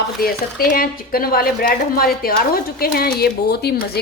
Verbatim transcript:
आप देख सकते हैं चिकन वाले ब्रेड हमारे तैयार हो चुके हैं। ये बहुत ही मजे